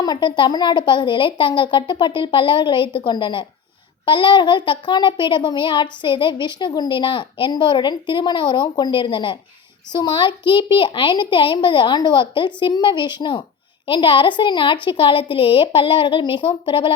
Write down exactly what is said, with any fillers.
மற்றும் தமிழ்நாடு பகுதிகளை தங்கள் கட்டுப்பாட்டில் பல்லவர்கள் வைத்து கொண்டனர். பல்லவர்கள் தக்கான பீடபூமியை ஆட்சி செய்த விஷ்ணுகுண்டினா என்பவருடன் திருமண உறவும் கொண்டிருந்தனர். சுமார் கிபி ஐநூற்றி ஐம்பது ஆண்டு வாக்கில் சிம்ம விஷ்ணு என்ற அரசரின் ஆட்சி காலத்திலேயே பல்லவர்கள் மிகவும் பிரபல